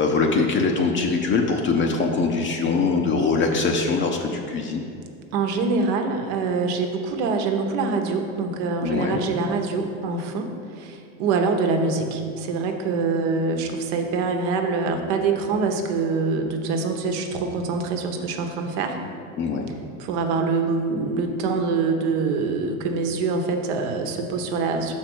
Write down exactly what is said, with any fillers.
Voilà, quel est ton petit rituel pour te mettre en condition de relaxation lorsque tu cuisines? En général, heu, j'ai beaucoup la j'aime beaucoup la radio, donc heu, en général, Ouais, j'ai la radio en fond ou alors de la musique. C'est vrai que je trouve ça hyper agréable, alors pas d'écran parce que de toute façon, tu sais, je suis trop concentrée sur ce que je suis en train de faire ouais, pour avoir le le temps de de que mes yeux, en fait, heu, se posent sur la sur